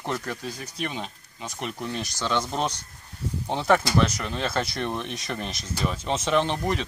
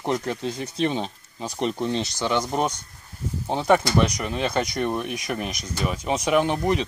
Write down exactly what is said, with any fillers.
Насколько это эффективно, насколько уменьшится разброс. Он и так небольшой, но я хочу его еще меньше сделать. Он все равно будет,